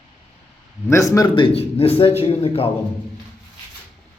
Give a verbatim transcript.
Не смердить, не сечею, не калом.